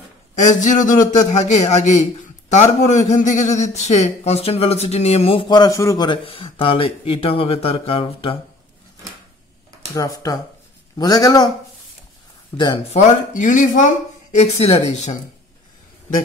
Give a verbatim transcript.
S zero দূরত্বে থাকে আগেই, তারপর ওইখান থেকে যদি সে কনস্ট্যান্ট ভেলোসিটি নিয়ে মুভ করা শুরু করে তাহলে এটা হবে তার কার্ভটা, গ্রাফটা। বোঝা গেল? দেন ফর ইউনিফর্ম এক্সিলারেশন